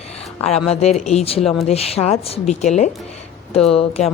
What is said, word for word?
আর আমাদের এই ছিল আমাদের সাজ বিকেলে। তো কেমন